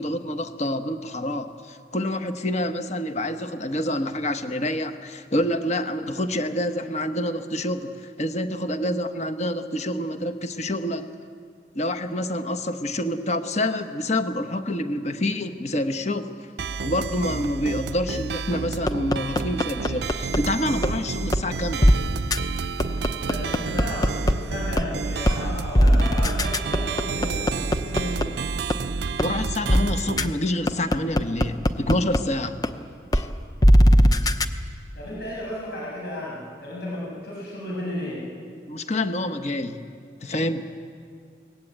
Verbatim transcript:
ضغطنا ضغطه بنت حرام. كل واحد فينا مثلا يبقى عايز ياخد اجازه ولا حاجه عشان يريح، يقول لك لا ما تاخدش اجازه احنا عندنا ضغط شغل. ازاي تاخد اجازه واحنا عندنا ضغط شغل؟ ما تركز في شغلك. لو واحد مثلا قصر في الشغل بتاعه بسبب بسبب الارهاق اللي بنبقى فيه بسبب الشغل، وبرضه ما, ما بيقدرش ان احنا مثلا مرهقين بسبب الشغل. انت عارف انا بروح الشغل الساعه كام؟ بروح الساعه تمانية الصبح، ما اجيش غير الساعه تمانية بالليل، اتناشر ساعه. طب انت ايه رأيك على كده يعني؟ طب انت ما بتشوفش الشغل منين ليه؟ المشكله ان هو مجالي، انت فاهم؟